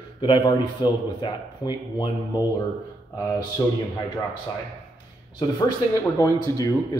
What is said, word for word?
that I've already filled with that zero point one molar uh, sodium hydroxide. So the first thing that we're going to do is